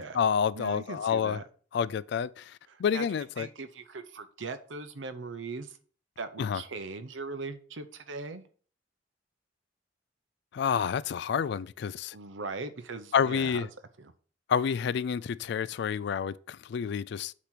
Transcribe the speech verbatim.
I'll Yeah, I I'll can see I'll, uh, that. I'll get that. But Now, do again, you it's like think if you could forget those memories, that would Uh-huh. change your relationship today? Ah, that's a hard one because Right? Because are yeah, how we does that feel? are we heading into territory where I would completely just